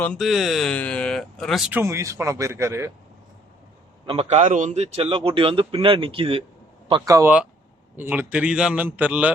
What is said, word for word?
வந்து rest room use பண்ண போயிருக்காரு. நம்ம கார் வந்து செல்லக்குட்டி வந்து பின்னாடி நிக்குது பக்காவா. உங்களுக்கு தெரியுதா என்னன்னு தெரியல.